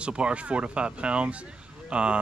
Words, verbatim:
So far, four to five pounds. Um,